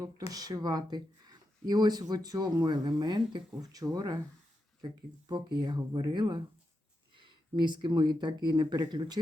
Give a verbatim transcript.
тобто зшивати. І ось в цьому елементику вчора, так, поки я говорила, мізки мої так і не переключили.